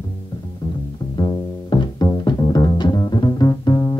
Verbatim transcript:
(no speech)